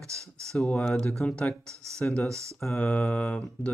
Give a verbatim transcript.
So uh, the contact send us uh, the